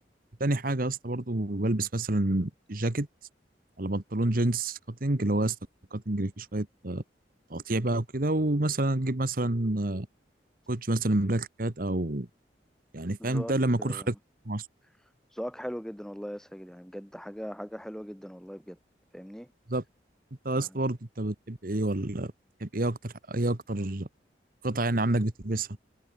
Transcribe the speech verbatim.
تاني حاجة يا اسطى برضه بلبس مثلا جاكيت على بنطلون جينز كاتنج، اللي هو يا اسطى الكاتنج اللي فيه شوية آه، تقطيع بقى وكده، ومثلا اجيب مثلا آه، كوتش مثلا بلاك كات، او يعني فاهم ده ذوقك لما اكون خارج مصر. ذوقك حلو جدا والله يا ساجد، يعني بجد حاجة حاجة حلوة جدا والله بجد. فاهمني. بالظبط. انت يا اسطى يعني برضه انت بتحب ايه، ولا بتحب ايه اكتر، ايه اكتر قطع يعني عندك بتلبسها؟